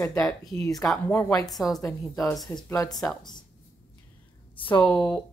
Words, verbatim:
said that he's got more white cells than he does his blood cells. So